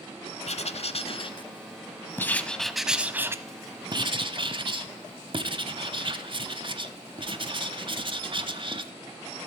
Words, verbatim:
(no speech)